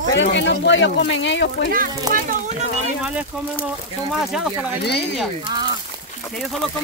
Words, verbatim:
Pero que no pollo comen ellos, pues. Cuando uno los animales comen, son más asiados que la gallina india. Ellos solo comen